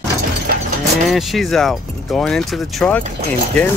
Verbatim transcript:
And she's out, going into the truck and getting